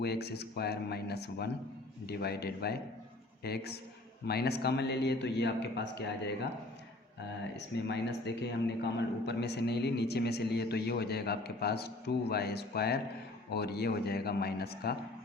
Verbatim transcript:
x square minus one divided by x, minus common ले लिए तो ये आपके पास क्या आ जाएगा, आ, इसमें माइनस देखे हमने कॉमन ऊपर में से नहीं ली नीचे में से लिए तो ये हो जाएगा आपके पास टू वाई स्क्वायर और ये हो जाएगा माइनस का